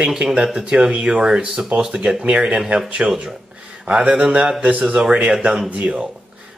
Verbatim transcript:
thinking that the two of you are supposed to get married and have children. Other than that, this is already a done deal.